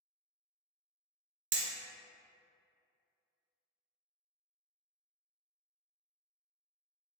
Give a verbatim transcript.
(no speech)